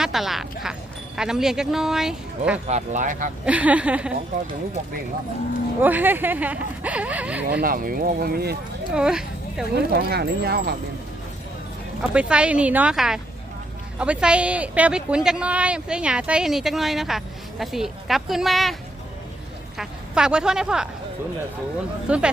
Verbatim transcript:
ตลาดค่ะขาดน้ำเลี้ยงจักน้อยขาดหลายครับของก็ถึงลูกบอกเด้งเนาะโอ้ยมีหน้ามีง้อบ่มีโอ้ยแต่มือของห่างนี่ยาวครับเนี่ยเอาไปใส่นี่เนาะค่ะเอาไปใส่แปลไปกุนจักน้อยใส่หญ้าใส่นี่จักน้อยนะคะกะสิกลับขึ้นมาค่ะฝากเบอร์โทรได้พ่อศูนย์แปดศูนย์